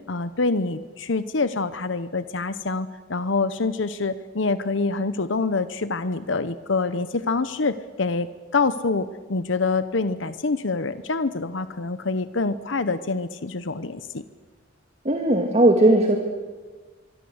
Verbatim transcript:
呃，对你去介绍他的一个家乡，然后甚至是你也可以很主动地去把你的一个联系方式给告诉你觉得对你感兴趣的人，这样子的话可能可以更快地建立起这种联系。嗯，哦，我觉得你说